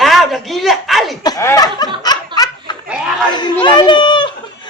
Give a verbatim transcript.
Ah, udah gila kali. Eh. Eh, kali gila ini.